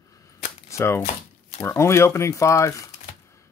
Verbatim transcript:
So we're only opening five.